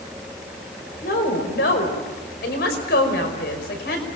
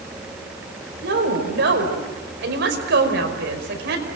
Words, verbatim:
No, no. And you must go now, Biz. I can't